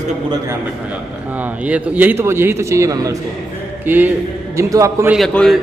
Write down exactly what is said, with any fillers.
इसका पूरा ध्यान रखा जाता है। हाँ, ये तो यही तो यही तो चाहिए मेंबर्स को कि जिम तो आपको मिल गया, कोई